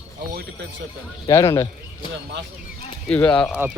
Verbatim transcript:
ఒకటి పెద్ద చెప్పాను. ఏడండి ఇక